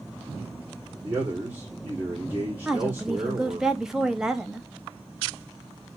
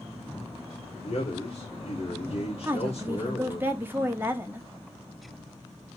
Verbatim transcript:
The others either engaged elsewhere or... I don't believe he'll go to bed before eleven.